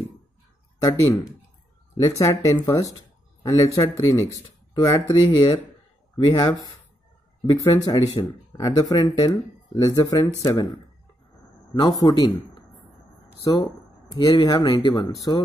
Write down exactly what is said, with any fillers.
thirteen. Let's add ten first and let's add three next. To add three here, we have big friend's addition. Add the friend ten, less the friend seven. Now fourteen. So here we have ninety-one. So